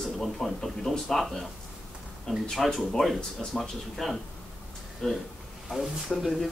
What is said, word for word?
at one point, but we don't start there, and we try to avoid it as much as we can. Uh, I understand the idea